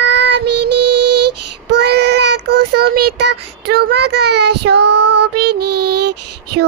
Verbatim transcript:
కామిని పుల్ల కుసుమిత త్రుమగల శోభిని